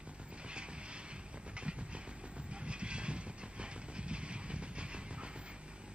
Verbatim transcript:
(no speech)